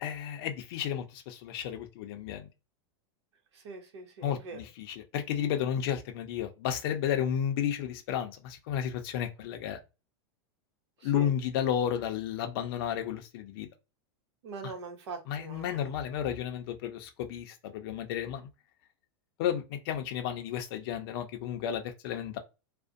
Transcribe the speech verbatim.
Eh, è difficile molto spesso lasciare quel tipo di ambienti. Sì, sì, sì, è Molto vero. difficile, perché ti ripeto non c'è alternativa. Basterebbe dare un briciolo di speranza, ma siccome la situazione è quella che è Sì. lungi da loro dall'abbandonare quello stile di vita. Ma Ma no, ma ma infatti, è ma è ma normale, ma è un ragionamento proprio scopista, proprio materiale ma però mettiamoci nei panni di questa gente, no, che comunque alla terza elementare